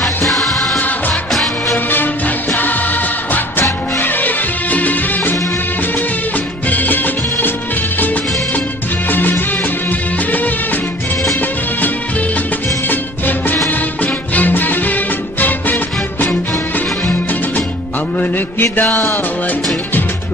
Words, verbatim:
अमन की दावत